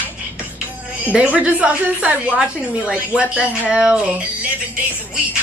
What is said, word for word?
They were just off to the side watching me like, what the hell?